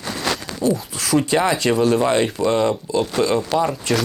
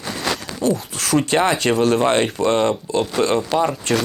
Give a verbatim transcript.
ну, шутять, чи виливають пар, чи